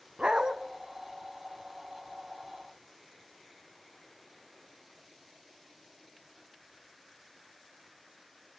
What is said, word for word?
(no speech)